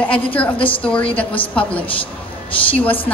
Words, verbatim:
the editor of the story that was published. She was not